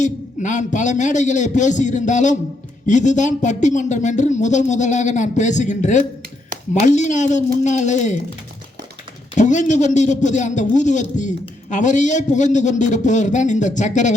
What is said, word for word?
நான் பல மேடைகளை பேசியிருந்தாலும் இதுதான் பட்டிமன்றம் என்று முதல் முதலாக நான் பேசுகின்றேன். மல்லிநாதன் முன்னாலே புகைந்து கொண்டிருப்பது அந்த ஊதுவத்தி, அவரையே புகைந்து கொண்டிருப்பவர் தான் இந்த சக்கர